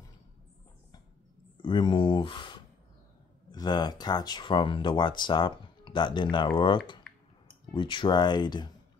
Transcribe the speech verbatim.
remove the catch from the WhatsApp. That did not work. We tried